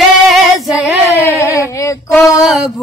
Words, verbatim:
को